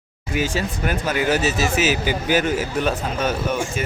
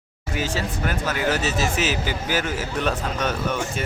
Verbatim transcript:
creations friends, మరి ఈరోజు వచ్చేసి పెబ్బేరు ఎద్దుల సంతలో వచ్చేసి